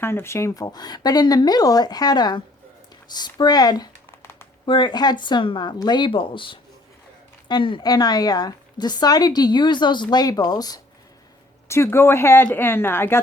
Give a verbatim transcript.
kind of shameful. But in the middle, it had a spread where it had some uh, labels. And, and I uh, decided to use those labels to go ahead and uh, I got